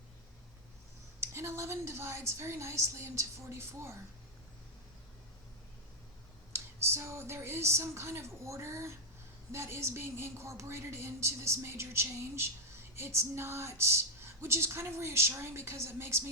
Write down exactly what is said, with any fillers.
And eleven divides very nicely into forty-four. So there is some kind of order that is being incorporated into this major change. It's not, which is kind of reassuring because it makes me